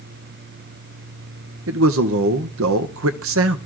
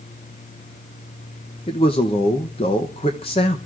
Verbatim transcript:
It was a low, dull, quick sound.